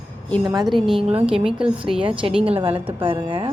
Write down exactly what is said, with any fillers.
இந்த மாதிரி நீங்களும் கெமிக்கல் ஃப்ரீயாக செடிங்களை வளர்த்து பாருங்கள்.